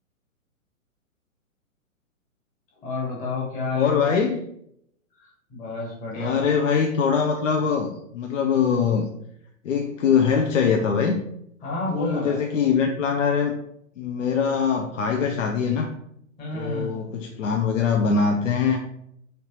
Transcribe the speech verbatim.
और बताओ क्या हाल है। और भाई। बस बढ़िया। अरे भाई थोड़ा मतलब मतलब एक हेल्प चाहिए था भाई। हाँ बोल तू ना भाई। जैसे कि इवेंट प्लानर है। मेरा भाई का शादी है ना। हम्म हम्म, हम्म। तो कुछ प्लान वगैरह बनाते हैं।